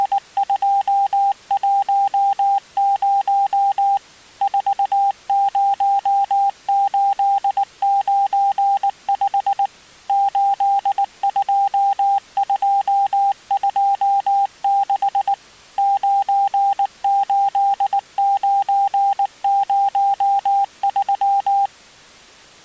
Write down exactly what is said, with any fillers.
(no speech)